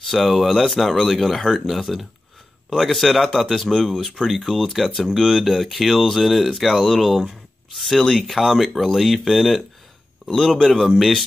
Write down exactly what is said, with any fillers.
So uh, that's not really going to hurt nothing. But like I said, I thought this movie was pretty cool. It's got some good uh, kills in it. It's got a little silly comic relief in it. A little bit of a mystery.